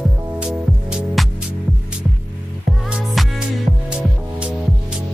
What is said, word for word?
(no speech)